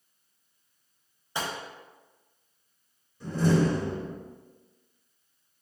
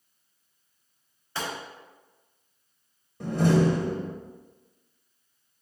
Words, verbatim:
(no speech)